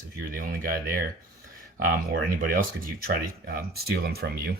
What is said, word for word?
if you're the only guy there, um, or anybody else could you try to um, steal them from you.